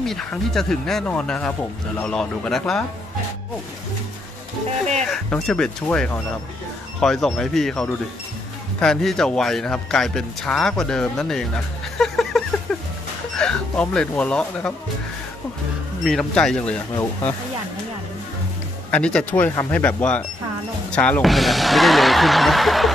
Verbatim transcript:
มีทางที่จะถึงแน่นอนนะครับผมเดี๋ยวเรารอดูกันนะครับน้องเชเบตช่วยเขานะครับคอยส่งให้พี่เขาดูดิแทนที่จะไวนะครับกลายเป็นช้ากว่าเดิมนั่นเองนะออมเล็ตหัวเราะนะครับมีน้ำใจจังเลยอะไม่รู้ฮะขยันขยันอันนี้จะช่วยทำให้แบบว่าช้าลงช้าลงเลยนะไม่ได้เร็วขึ้นนะ